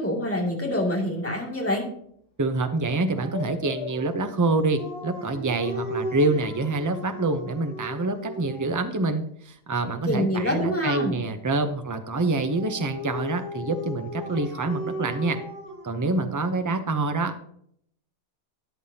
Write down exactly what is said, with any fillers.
ngủ hoặc là những cái đồ mà hiện đại không nha bạn? Trường hợp như vậy á, thì bạn có thể chèn nhiều lớp lá khô đi, lớp cỏ dày hoặc là rêu nè giữa hai lớp vách luôn để mình tạo cái lớp cách nhiệt giữ ấm cho mình. À, bạn có thể Chèn nhiều lớp, trải lá đúng cây hông? nè, rơm hoặc là cỏ dày dưới cái sàn chòi đó thì giúp cho mình cách ly khỏi mặt đất lạnh nha. Còn nếu mà có cái đá to đó